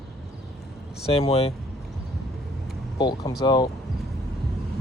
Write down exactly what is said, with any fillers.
Same way, bolt comes out.